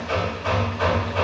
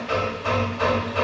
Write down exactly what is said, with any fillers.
(no speech)